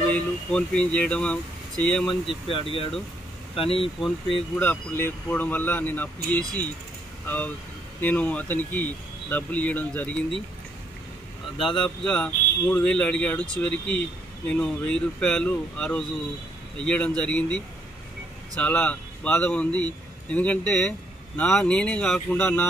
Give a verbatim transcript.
వేలు ఫోన్పే చేయడం చేయమని చెప్పి అడిగాడు. కానీ ఫోన్పే కూడా అప్పుడు లేకపోవడం వల్ల నేను అప్పు చేసి నేను అతనికి డబ్బులు ఇవ్వడం జరిగింది. దాదాపుగా మూడు వేలు అడిగాడు. చివరికి నేను వెయ్యి రూపాయలు ఆ రోజు ఇవ్వడం జరిగింది. చాలా బాధ ఉంది. ఎందుకంటే నా నేనే కాకుండా నా